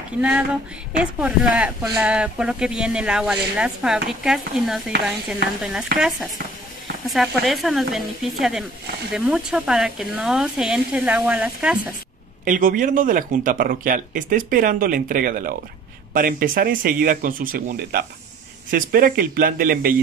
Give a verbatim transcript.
Es por, la, por, la, por lo que viene el agua de las fábricas y nos iban llenando en las casas. O sea, por eso nos beneficia de, de mucho para que no se entre el agua a las casas. El gobierno de la Junta Parroquial está esperando la entrega de la obra, para empezar enseguida con su segunda etapa. Se espera que el plan del embellecimiento